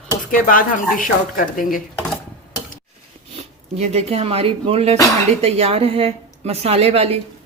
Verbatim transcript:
उसके बाद हम डिश आउट कर देंगे। ये देखें हमारी बोनलेस हांडी तैयार है, मसाले वाली।